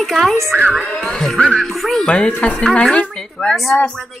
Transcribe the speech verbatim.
Hey guys. Great. Why are you touching my face? Why yes? Where they